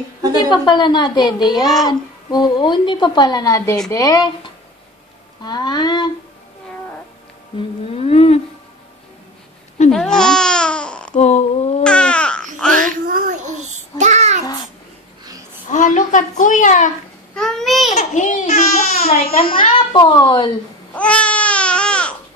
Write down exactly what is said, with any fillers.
Hindi pa pala nadede yan. Oo, hindi pa pala nadede. Ha? Mm-hmm. Ano yan? Oo. Ah, look at Kuya. Mommy. He, he looks like an apple.